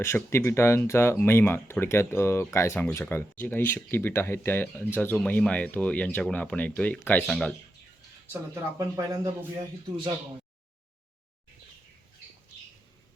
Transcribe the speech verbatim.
शक्तिपीठांचा महिमा थोडक्यात काय सांगू शकाल? जे काही शक्तिपीठ आहेत त्यांचा जो महिमा आहे तो यांच्याकडून आपण ऐकतोय, काय सांगाल? चला तर आपण पहिल्यांदा बघूया ही तुळजाभवानी.